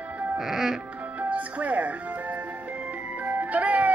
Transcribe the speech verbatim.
Square. Hooray!